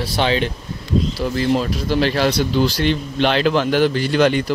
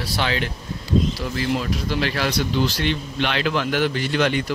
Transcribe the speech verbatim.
Side. तो अभी motor तो मेरे ख्याल से दूसरी लाइट बंद है, तो बिजली वाली तो